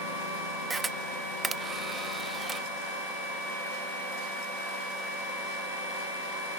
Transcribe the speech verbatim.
(no speech)